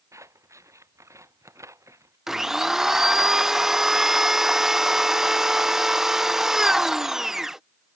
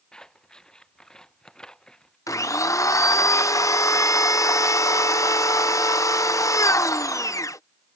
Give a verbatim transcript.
(no speech)